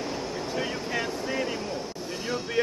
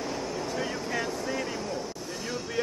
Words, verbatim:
until you can't see anymore. Then you'll be